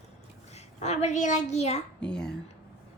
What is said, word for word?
Berdiri lagi ya? Iya.